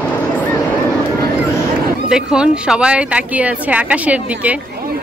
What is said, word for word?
দেখুন সবাই তাকিয়ে আছে আকাশের দিকে।